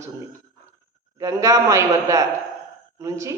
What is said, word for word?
గంగామాయి వద్ద నుంచి